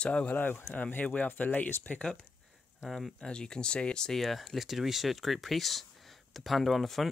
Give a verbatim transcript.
So hello, um, here we have the latest pickup. Um, as you can see, it's the uh, Lifted Research Group piece, the Panda on the front.